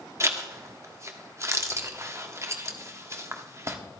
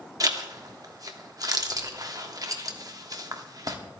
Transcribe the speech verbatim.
(no speech)